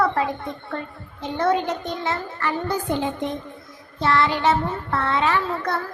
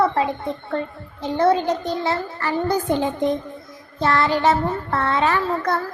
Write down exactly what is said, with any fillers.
படுத்திக்குள் எல்லோரிடத்திலும் அன்பு செலுத்து, யாரிடமும் பாராமுகம்